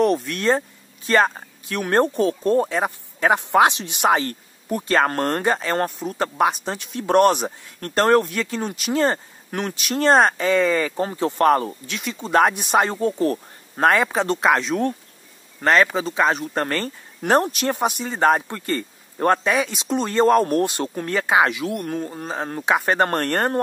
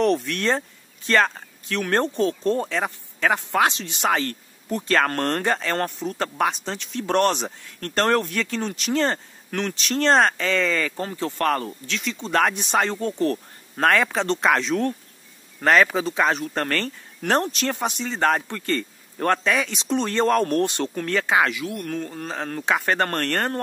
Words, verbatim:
ouvia que, a, que o meu cocô era, era fácil de sair, porque a manga é uma fruta bastante fibrosa. Então eu via que não tinha, não tinha é, como que eu falo, dificuldade de sair o cocô. Na época do caju, na época do caju também, não tinha facilidade, porque eu até excluía o almoço, eu comia caju no, no café da manhã, no